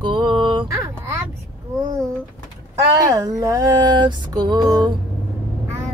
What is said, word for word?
school. I love school. I love school.